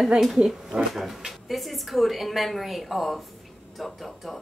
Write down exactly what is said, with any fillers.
Thank you. Okay. This is called In Memory of dot dot dot.